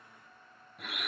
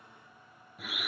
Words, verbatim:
(no speech)